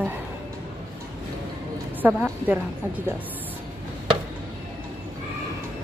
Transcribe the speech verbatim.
سبعة درهم اديداس.